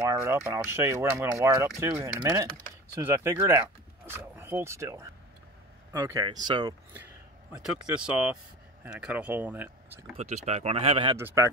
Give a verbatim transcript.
Wire it up, and I'll show you where I'm going to wire it up to in a minute as soon as I figure it out. So hold still. Okay, so I took this off and I cut a hole in it so I can put this back on. I haven't had this back